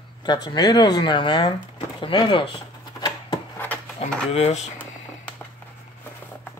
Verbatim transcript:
Got tomatoes in there, man. Tomatoes. I'm gonna do this.